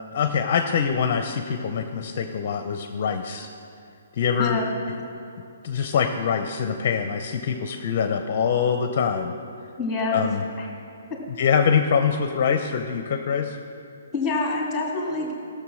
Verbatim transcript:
Okay, I tell you one I see people make a mistake a lot was rice. Do you ever, uh, just like rice in a pan, I see people screw that up all the time. Yes. Um, do you have any problems with rice or do you cook rice? Yeah, I'm definitely